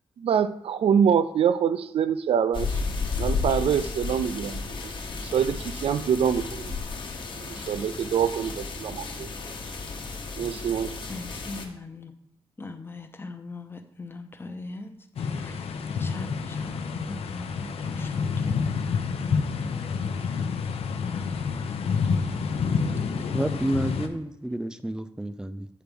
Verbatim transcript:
بعد خون مافیا خودش سه روز شهروند شه. ولی فردا استعلام میگیرم. ساید کیکی هم جدا میکنه. انشالله که دعا کنید استعلام مافیا شده. مرسی موج. مرسی ممنون. من با احترام موقع میدم تو آدینس شب میشه. نه بی‌مزه بود دیگه، داشت میگفت میخندید.